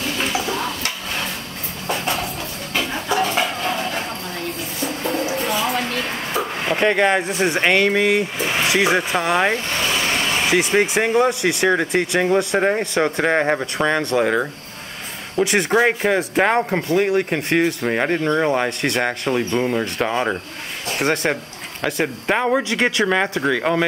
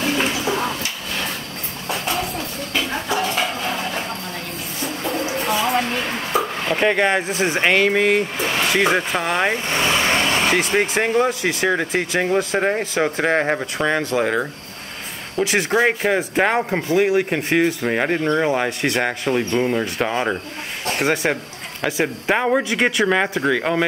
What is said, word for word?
Okay guys, this is Amy. She's a Thai. She speaks English. She's here to teach English today. So today I have a translator, which is great because Dow completely confused me. I didn't realize she's actually Boomler's daughter. Because I said, I said, Dow, where'd you get your math degree? Oh, maybe